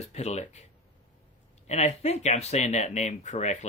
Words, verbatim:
Pitalik. And I think I'm saying that name correctly.